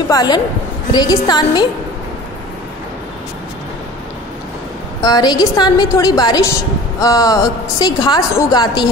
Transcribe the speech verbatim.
पालन रेगिस्तान में रेगिस्तान में थोड़ी बारिश से घास उग आती है।